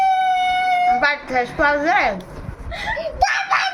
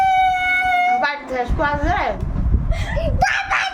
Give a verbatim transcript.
বাড়িতে পাওয়া যায়।